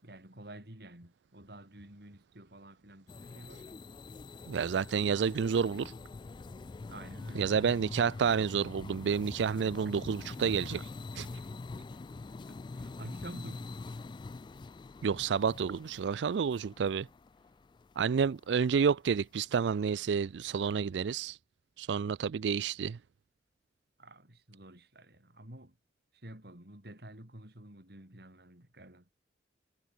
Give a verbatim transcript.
Yani kolay değil yani. O daha düğün müğün istiyor falan filan. Ya zaten yaza gün zor bulur. Aynen. Yaza ben nikah tarihini zor buldum. Benim nikah memnunum dokuz buçukta gelecek. Akşam mı? Yok sabah dokuz buçuk, akşam dokuz buçuk tabii. Annem önce yok dedik biz, tamam neyse salona gideriz. Sonra tabii değişti. Abi işte zor işler ya. Ama şey yapalım. Bu detaylı konuşalım bu düğün planlarını tekrardan.